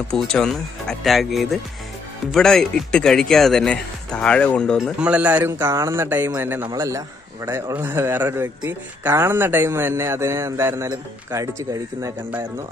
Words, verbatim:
പൂച്ച വന്ന് അറ്റാക്ക് ചെയ്ത് ഇവിടെ ഇട്ട് കഴിക്കാതെ തന്നെ താഴെ കൊണ്ടുവന്ന് നമ്മളെല്ലാവരും കാണുന്ന ടൈം തന്നെ, നമ്മളല്ല ഇവിടെ ഉള്ള വേറൊരു വ്യക്തി കാണുന്ന ടൈം തന്നെ അതിനെ എന്തായിരുന്നാലും കടിച്ച് കഴിക്കുന്നത് കണ്ടായിരുന്നു.